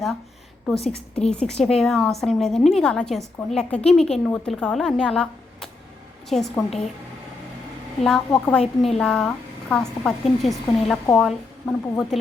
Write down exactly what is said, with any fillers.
Two six three sixty five అవసరం లేదండి, మీకు అలా చేసుకోండి. లెక్కకి మీకు ఎన్ని ఒత్తులు కావాలో అన్నీ అలా చేసుకుంటే ఇలా ఒకవైపుని ఇలా కాస్త పత్తిని చేసుకుని ఇలా కాల్ మన పువ్వొత్తులు